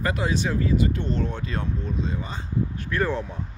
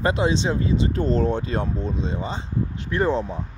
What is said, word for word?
Das Wetter ist ja wie in Südtirol heute hier am Bodensee, wa? Spielen wir mal.